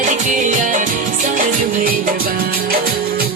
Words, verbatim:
(no speech)